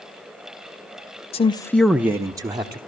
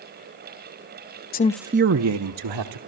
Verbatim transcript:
It's infuriating to have to